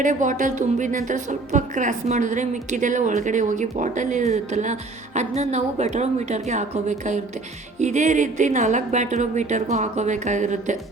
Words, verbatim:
ಕಡೆ ಬಾಟಲ್ ತುಂಬಿದ ನಂತರ ಸ್ವಲ್ಪ ಕ್ರಾಸ್ ಮಾಡಿದ್ರೆ ಮಿಕ್ಕಿದೆಲ್ಲ ಒಳಗಡೆ ಹೋಗಿ ಬಾಟಲ್ ಇರುತ್ತಲ್ಲ ಅದನ್ನ ನಾವು ಬ್ಯಾಟರೋಮೀಟರ್ಗೆ ಹಾಕೋಬೇಕಾಗಿರುತ್ತೆ. ಇದೇ ರೀತಿ ನಾಲ್ಕು ಬ್ಯಾಟರೋಮೀಟರ್ಗೂ ಹಾಕೋಬೇಕಾಗಿರುತ್ತೆ.